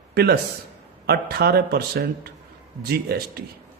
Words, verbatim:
Plus अट्ठारह percent GST.